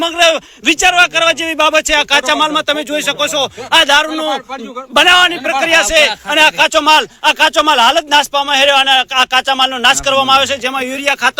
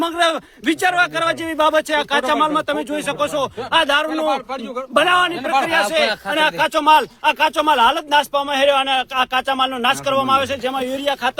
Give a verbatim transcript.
સમગ્ર વિચારવા કરવા જેવી બાબત છે. આ કાચા માલમાં તમે જોઈ શકો છો આ દારૂનું બનાવવાની પ્રક્રિયા છે અને આ કાચો માલ આ કાચો માલ હાલ જ નાશ પામવા હેર્યો અને આ કાચા માલનો નાશ કરવામાં આવે છે, જેમાં યુરિયા ખાતર